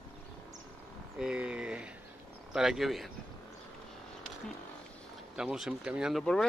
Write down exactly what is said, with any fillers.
Eh, ¿Para qué vean? Estamos caminando por Brasil.